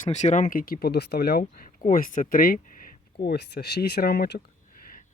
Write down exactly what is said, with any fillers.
всі рамки, які подоставляв. В когось це три, в когось це шість рамочок.